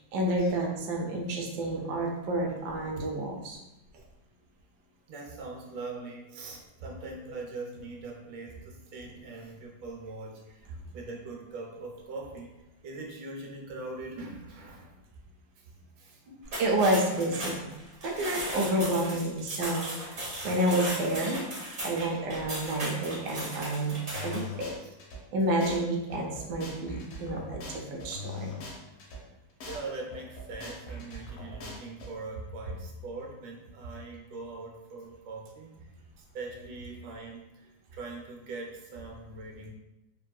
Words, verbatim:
And there's got some interesting artwork on the walls. That sounds lovely. Sometimes I just need a place to sit and people watch with a good cup of coffee. Is it usually crowded? It was busy, but not overwhelmingly so. When I was there, I went around nine a m on a weekday. Imagine weekends might be, you know, a different story. Yeah, that makes sense. I'm usually looking for a quiet spot when I go out for coffee, especially if I'm trying to get some reading.